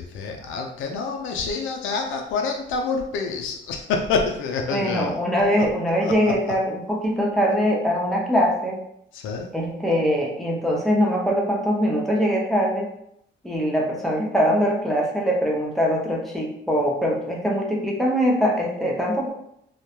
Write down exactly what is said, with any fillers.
Dice, al que no me siga que haga cuarenta burpees. Bueno, una vez, una vez llegué tarde, un poquito tarde a una clase, ¿sí? este, y entonces no me acuerdo cuántos minutos llegué tarde, y la persona que estaba dando la clase le pregunta al otro chico, pre- este, multiplícame ta- este, tanto